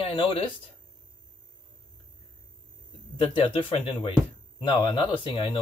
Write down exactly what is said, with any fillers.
I noticed that they're different in weight. Now, another thing I know